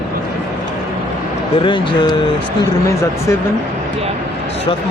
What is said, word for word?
The range uh, still remains at seven. Yeah. Strathmore